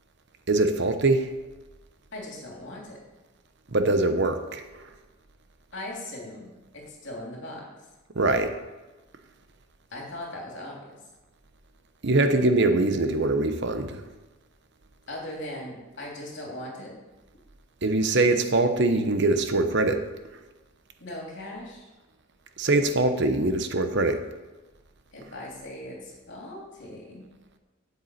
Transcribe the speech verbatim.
Is it faulty? I just don't want it. But does it work? I assume it's still in the box. Right. I thought that was obvious. You have to give me a reason if you want a refund. Other than, I just don't want it? If you say it's faulty, you can get a store credit. No cash? Say it's faulty, you can get a store credit. If I say it's faulty...